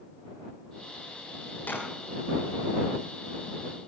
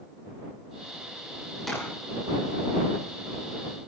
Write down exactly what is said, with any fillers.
(no speech)